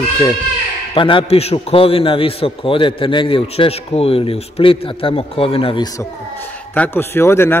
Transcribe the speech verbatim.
Pa napišu Kovina visoko, odete negdje u Češku ili u Split, a tamo Kovina visoko. Tako su ovdje